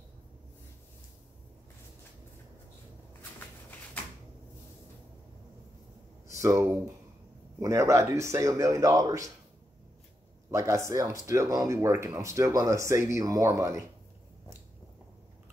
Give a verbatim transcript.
So whenever I do save a million dollars, like I said, I'm still going to be working. I'm still going to save even more money.